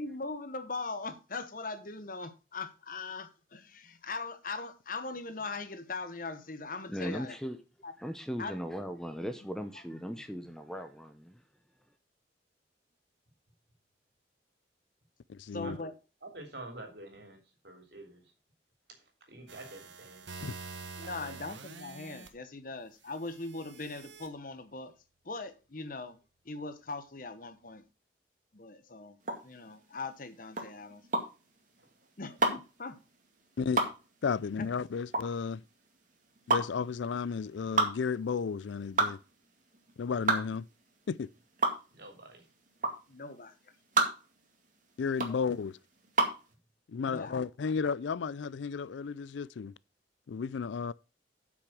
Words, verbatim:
He's moving the ball. That's what I do know. I don't. I don't. I don't even know how he get a thousand yards a season. I'm gonna tell Man, you. I'm, choo- I'm choosing I, a route runner. That's what I'm choosing. I'm choosing a route runner. So, but I bet Sean got good hands for receivers. You got that thing. Nah, Dante got hands. Yes, he does. I wish we would have been able to pull him on the Bucks, but you know, he was costly at one point. But so, you know, I'll take Dante Adams. Man, stop it, man. Our best, uh, best offensive lineman is uh, Garrett Bowles around his day. Nobody know him. Nobody. Nobody. Garrett Bowles. You might yeah. uh, hang it up. Y'all might have to hang it up early this year too. We finna uh